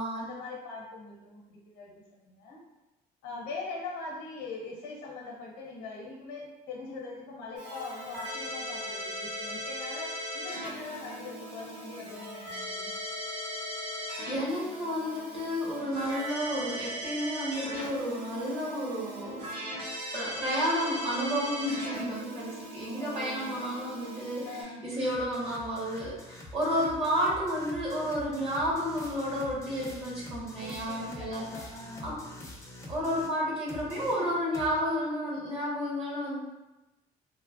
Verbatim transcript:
ஆ அந்த மாரி பாட்டு உங்களுக்கு ரொம்ப பிடிக்குது அப்படின்னு சொன்னீங்க. அ வேற என்ன மாதிரி இசை சம்மந்தப்பட்டு நீங்க இன்னுமே தெரிஞ்சுக்கிறதுக்கு மலைப்பா ரொம்ப ஆச்சரியமா பார்க்குற ஒரு விஷயம்? இசைனால உங்களுக்கு என்னலாம் கத்துக்கிறதுக்கு உதவுது அப்படின்னு நீங்க நினைக்கிறீங்க? எனக்கு வந்துட்டு ஒரு நல்ல ஒரு எப்பயுமே வந்துட்டு ஒரு நல்ல ஒரு பிர பிரயாணம் அனுபவம் எனக்கு வந்து கிடைச்சிருக்கு. எங்க பயணம் போனாலும் வந்துட்டு இசையோட ஒண்ணா போறது. ஒரு ஒரு பாட்டு வந்து ஒரு ஒரு ஞாபகங்களோட ஒட்டி இருக்குன்னு வச்சுக்கோங்களேன் என் வாழ்க்கையில. அப் ஒரு ஒரு பாட்டு கேட்குறப்பயும் ஒரு ஒரு ஞாபகங்களும் ஞாபகங்களும்